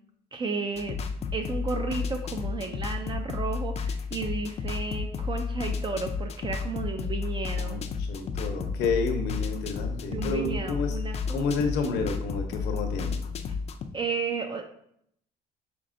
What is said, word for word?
que es un gorrito como de lana rojo y dice Concha y Toro porque era como de un viñedo. Concha y Toro, ok, un viñedo interesante. Un Pero viñedo, ¿cómo es, una... ¿cómo es el sombrero? ¿Cómo, ¿De qué forma tiene? Eh,